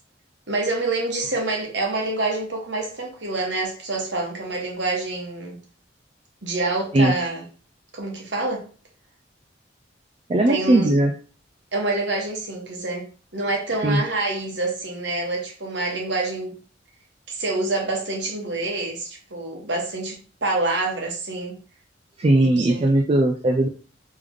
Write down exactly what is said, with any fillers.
Mas eu me lembro de ser uma, é uma linguagem um pouco mais tranquila, né? As pessoas falam que é uma linguagem de Sim. alta. Como que fala? Ela é mais Tem simples, um. né? É uma linguagem simples, é. Não é tão a Sim. raiz assim, né? Ela é tipo uma linguagem que você usa bastante inglês, tipo, bastante palavra, assim. Não Sim, isso é sei. muito, sabe?